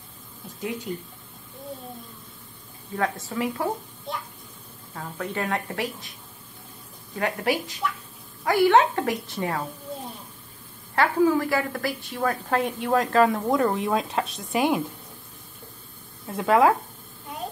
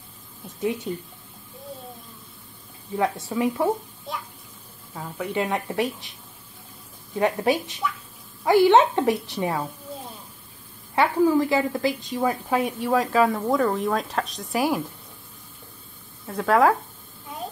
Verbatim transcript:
It's dirty. Yeah. You like the swimming pool? Yeah. Oh, but you don't like the beach? You like the beach? Yeah. Oh, you like the beach now? Yeah. How come when we go to the beach you won't play it, you won't go in the water or you won't touch the sand? Isabella?